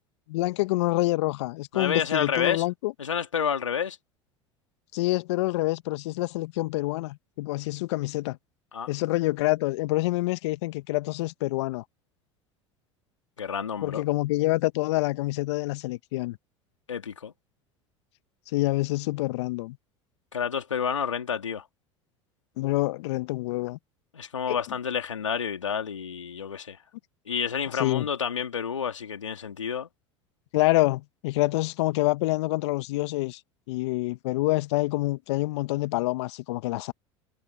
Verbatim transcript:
Blanca con una raya roja. Es ¿No como un debería ser al vestido todo revés? blanco. ¿Eso no es Perú al revés? Sí, espero al revés, pero sí es la selección peruana. Tipo, así es su camiseta. Ah, Es un rollo Kratos. Eh, Por eso hay memes que dicen que Kratos es peruano. qué random, Porque bro. como que lleva tatuada la camiseta de la selección. Épico. Sí, a veces es súper random. Kratos peruano renta, tío. Pero renta un huevo. Es como bastante legendario y tal, y yo qué sé. Y es el Sí, inframundo también Perú, así que tiene sentido. claro. Y Kratos es como que va peleando contra los dioses. Y Perú está ahí como que hay un montón de palomas y como que las...